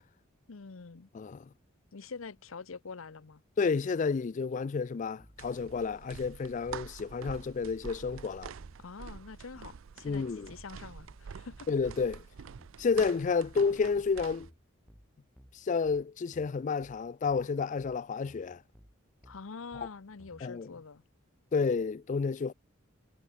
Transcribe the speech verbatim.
嗯，啊。你现在调节过来了吗？对，现在已经完全什么调整过来，而且非常喜欢上这边的一些生活了。啊，那真好，现在积极嗯，向上了。对对对，现在你看冬天虽然像之前很漫长，但我现在爱上了滑雪。啊，那你有事儿做嗯，了。对，冬天去。